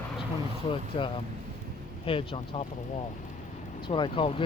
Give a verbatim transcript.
twenty foot um, hedge on top of the wall. That's what I call good